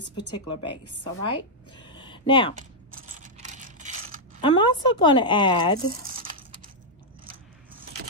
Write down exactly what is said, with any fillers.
this particular base, all right? Now, I'm also going to add